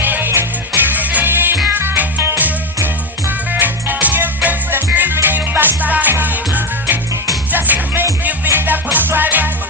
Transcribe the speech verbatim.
Your friends them giving you bad vibes, just to make you feel that was right.